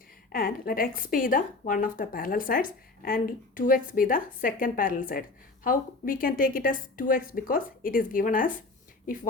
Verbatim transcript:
And let x be the one of the parallel sides and two x be the second parallel side. How we can take it as two x? Because it is given as if